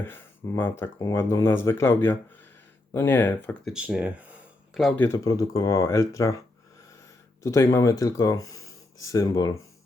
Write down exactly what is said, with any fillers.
ma taką ładną nazwę Klaudia. No nie, faktycznie Klaudię to produkowała Eltra. Tutaj mamy tylko symbol